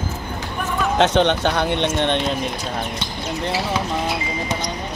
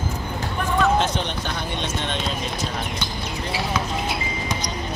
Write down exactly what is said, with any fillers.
Kaso lang sa hangin lang na lang yung sa hangin. Hindi ano, mga